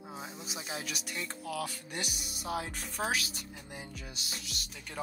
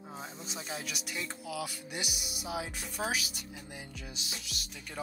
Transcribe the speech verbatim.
Uh, it looks like I just take off this side first and then just stick it